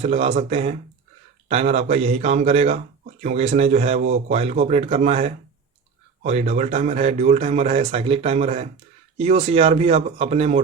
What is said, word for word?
से लगा सकते हैं। टाइमर आपका यही काम करेगा क्योंकि इसने जो है वो कॉइल को ऑपरेट करना है और ये डबल टाइमर है, ड्यूल टाइमर है, साइक्लिक टाइमर है। ई ओ सी आर भी आप अपने